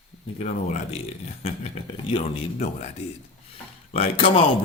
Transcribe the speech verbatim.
Nigga don't know what I did. You don't need to know what I did. Like, come on, bro.